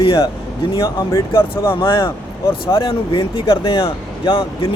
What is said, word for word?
ਜਿੰਨੀਆਂ ਅੰਬੇਡਕਰ ਸਭਾਵਾਂ ਆ ਔਰ ਸਾਰਿਆਂ ਨੂੰ ਬੇਨਤੀ ਕਰਦੇ ਆ ਜਾਂ